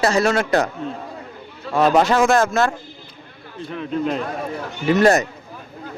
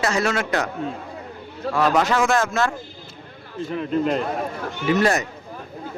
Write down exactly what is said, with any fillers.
হেলন একটা বাসা কোথায় আপনার? ডিমলায়। ডিমলায়